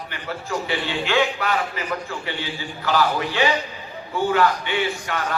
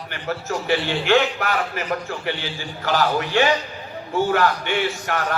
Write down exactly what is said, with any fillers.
अपने बच्चों के लिए एक बार अपने बच्चों के लिए जिन खड़ा होइए, पूरा देश का